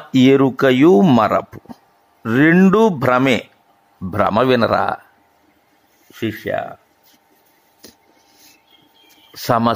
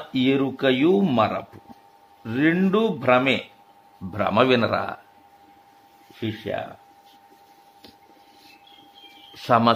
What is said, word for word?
ఎరుకయు మరపు రెండు భ్రమే. భ్రమ వినరా శిష్య. సమ